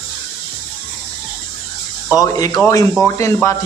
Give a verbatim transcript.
और एक और इम्पोर्टेंट बात